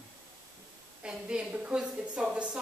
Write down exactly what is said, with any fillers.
And then because it's of the size